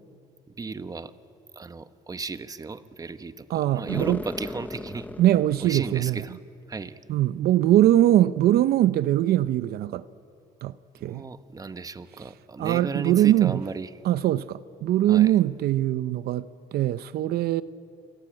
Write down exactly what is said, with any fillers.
ビールはあの美味しいですよ。ベルギーとか、まあ、ヨーロッパは基本的にね、美味し美味いでしいんすですけど、よね。はい。うん、僕、ブルームーン、ブルームーンってベルギーのビールじゃなかったっけ？どうなんでしょうか。銘あ、柄についてブルームーン、はあんまり、あ、そうですか。ブルーはい。ムーンっていうのがあって、それ